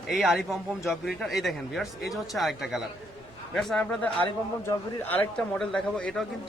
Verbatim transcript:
এই আরি পমপম জববেরিটার এই দেখেন ভিউয়ার্স, এই যে হচ্ছে আরেকটা কালার। ভিউয়ার্স আপনাদের আরি পমপম জববেরির আরেকটা মডেল দেখাবো, এটাও কিন্তু